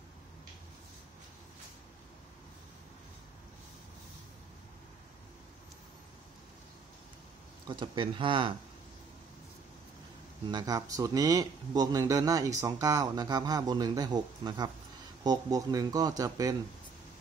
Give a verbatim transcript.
ก็จะเป็นห้านะครับสูตรนี้บวกหนึ่งเดินหน้าอีกสองเก้านะครับห้าบวกหนึ่งได้หกนะครับหกบวกหนึ่งก็จะเป็น